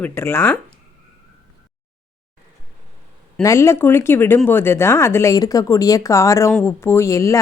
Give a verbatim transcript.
விட்டுறலாம். நல்லா குலுக்கி விடும்போது தான் அதில் இருக்கக்கூடிய காரம் உப்பு எல்லா